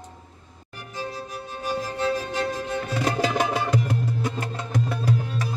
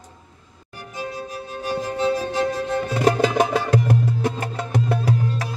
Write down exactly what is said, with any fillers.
(no speech)